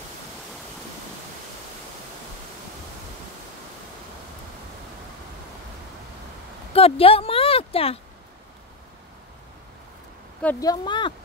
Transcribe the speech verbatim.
เกิดเยอะมากจ้ะเกิดเยอะมาก